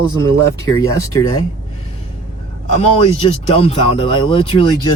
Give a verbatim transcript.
And we left here yesterday. I'm always just dumbfounded. I literally just